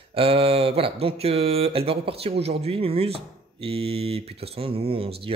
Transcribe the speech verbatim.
Euh, voilà, donc euh, elle va repartir aujourd'hui, Mimuse. Et puis de toute façon, nous, on se dit